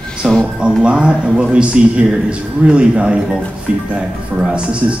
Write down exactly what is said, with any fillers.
So a lot of what we see here is really valuable feedback for us. This is